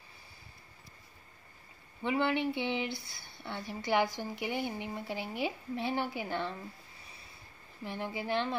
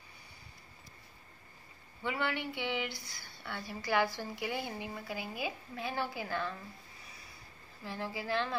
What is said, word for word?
Good morning kids. आज हम class one के लिए हिंदी में करेंगे महीनों के नाम। महीनों के नाम